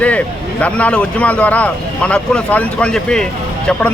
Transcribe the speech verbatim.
ధర్నాలు ఉద్యమాల ద్వారా మన హక్కును సాధించుకోవాలని చెప్పి చెప్పడం